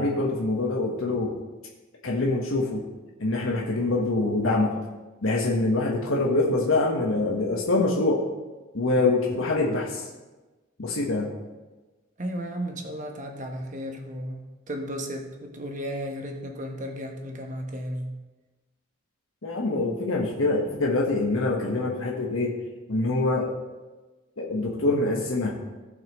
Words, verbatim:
عليك برضه في الموضوع ده وقلت له كلمه تشوفه ان احنا محتاجين برضه دعم بحيث ان الواحد يتخرج ويخلص بقى من اصلا مشروع و- وحاجه بحث بسيطه يعني. ايوه يا عم، ان شاء الله تعدي على خير وتتبسط وتقول يا يا ريتني كنت رجعت الجامعة تاني. يا عم الفكره مش كده، الفكره دلوقتي ان انا بكلمك في حته ايه، ان هو الدكتور مقسمها